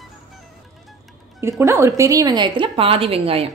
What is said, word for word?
இது கூட ஒரு பெரிய வெங்காயத்துல பாதி வெங்காயம்.